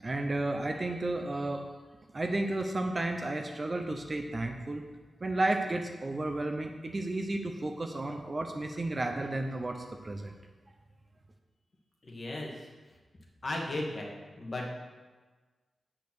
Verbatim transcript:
And uh, I think uh, uh, I think uh, sometimes I struggle to stay thankful when life gets overwhelming. It is easy to focus on what's missing rather than what's the present. Yes, I get that. But